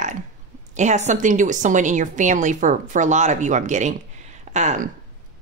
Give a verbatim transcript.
It has something to do with someone in your family for, for a lot of you, I'm getting. Um,